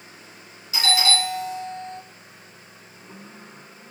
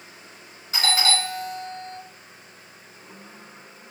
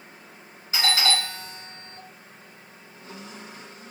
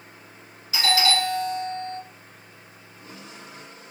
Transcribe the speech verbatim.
(no speech)